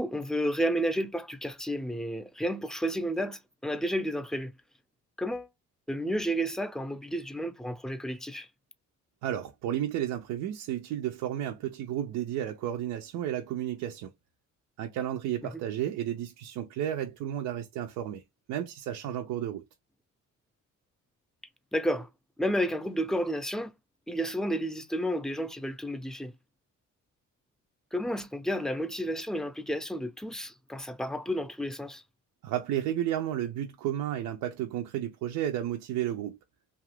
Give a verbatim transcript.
On veut réaménager le parc du quartier, mais rien que pour choisir une date, on a déjà eu des imprévus. Comment on peut mieux gérer ça quand on mobilise du monde pour un projet collectif? Alors, pour limiter les imprévus, c'est utile de former un petit groupe dédié à la coordination et à la communication. Un calendrier Mhm. partagé et des discussions claires aident tout le monde à rester informé, même si ça change en cours de route. D'accord. Même avec un groupe de coordination, il y a souvent des désistements ou des gens qui veulent tout modifier. Comment est-ce qu'on garde la motivation et l'implication de tous quand ça part un peu dans tous les sens? Rappeler régulièrement le but commun et l'impact concret du projet aide à motiver le groupe.